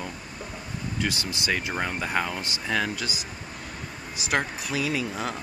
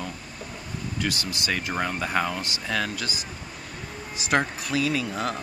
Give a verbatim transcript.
do some sage around the house and just start cleaning up.